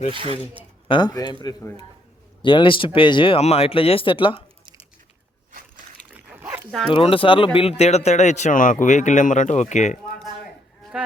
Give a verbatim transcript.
Journalist page. అమ్మ ఇట్లా చేస్తే ఎట్లా? రెండు సార్లు బిల్ తేడా తేడా ఇచ్చావు నాకు. వెహికల్ నెంబర్ అంటే ఓకే.